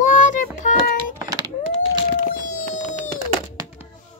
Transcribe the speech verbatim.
Water park.